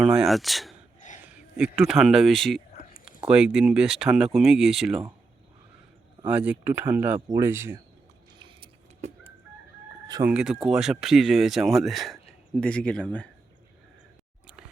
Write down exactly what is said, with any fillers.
নয় আজ একটু ঠান্ডা বেশি, কয়েকদিন বেশ ঠান্ডা কমে গিয়েছিল, আজ একটু ঠান্ডা পড়েছে। সঙ্গে তো কুয়াশা ফ্রি রয়েছে আমাদের দেশি গ্রামে।